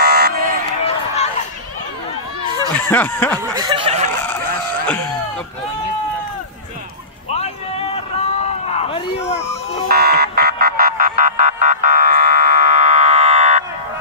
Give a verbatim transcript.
Arriba.